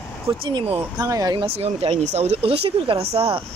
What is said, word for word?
こっちにも加害ありますよみたいにさ、脅してくるからさ、